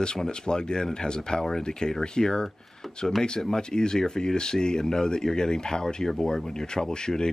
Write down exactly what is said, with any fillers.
This one that's plugged in, it has a power indicator here, so it makes it much easier for you to see and know that you're getting power to your board when you're troubleshooting